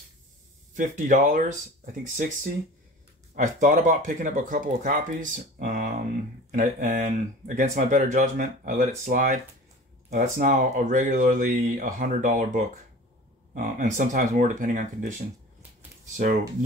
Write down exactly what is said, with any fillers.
fifty dollars, I think sixty. I thought about picking up a couple of copies, um, and, I, and against my better judgment, I let it slide. Uh, that's now a regularly one hundred dollar book, uh, and sometimes more depending on condition. So